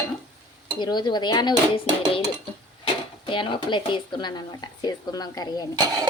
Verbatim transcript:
ఈరోజు ఉదయాన్నే వచ్చేసినాయి రైలు. తేనెపప్పులు అయితే తీసుకున్నాను అనమాట, చేసుకుందాం కర్రీ అని.